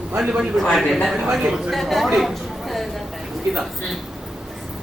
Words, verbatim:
ಬನ್ನಿ ಬನ್ನಿ ಬನ್ನಿ